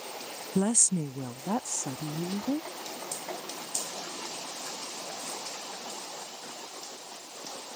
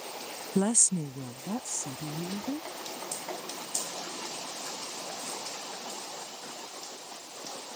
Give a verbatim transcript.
Bless me, Will that suddenly work?